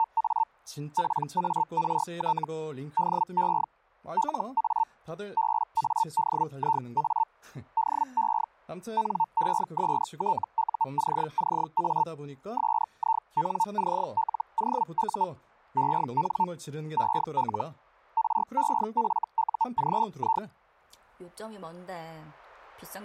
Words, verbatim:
진짜 괜찮은 조건으로 세일하는 거 링크 하나 뜨면 알잖아. 다들 빛의 속도로 달려드는 거. 암튼 그래서 그거 놓치고 검색을 하고 또 하다 보니까 기왕 사는 거 좀 더 보태서 용량 넉넉한 걸 지르는 게 낫겠더라는 거야. 그래서 결국 한 백만 원 들었대. 요점이 뭔데? 비싼